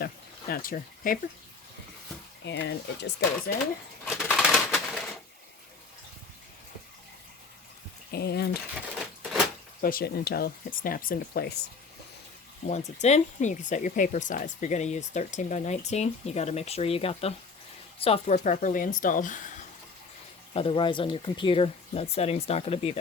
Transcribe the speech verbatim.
So that's your paper. And it just goes in. And push it until it snaps into place. Once it's in, you can set your paper size. If you're going to use thirteen by nineteen, you got to make sure you got the software properly installed. Otherwise, on your computer, that setting's not going to be there.